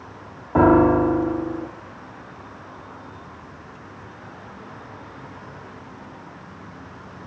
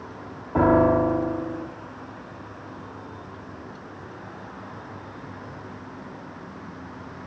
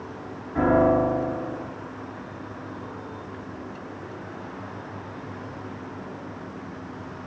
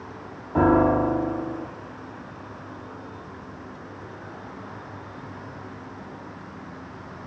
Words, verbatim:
(no speech)